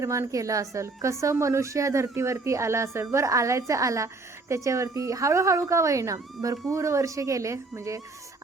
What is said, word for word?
निर्माण केलं असेल, कसं मनुष्य धर्तीवरती आला असेल, बरं आलायचं आला त्याच्यावरती हळूहळू का होईना भरपूर वर्ष गेले. म्हणजे